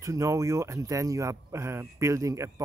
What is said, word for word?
to know you, and then you are uh, building a